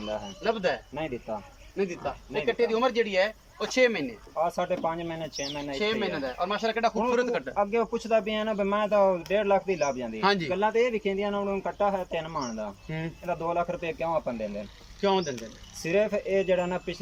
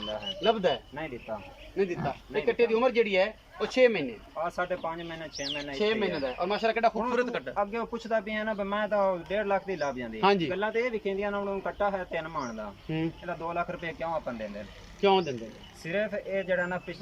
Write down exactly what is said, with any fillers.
ਲੱਭਦਾ ਨਹੀਂ ਦਿੱਤਾ नहीं दिता नहीं कट्टे दी उम्र जेडी है ओ छह महीने आ साढ़े पाँच महीने छह महीने छह महीने दा और माशाल्लाह केड़ा खूबसूरत कट्टा अगे ओ पुछदा पिया ना मैं तो डेढ़ लाख दी लाभ जांदी गल्लां ते ए विखेंदियां ना हुन कट्टा है तीन मान दा एदा दो लाख रुपए क्यों अपन देंदे क्यों देंदे सिर्फ ए जेड़ा ना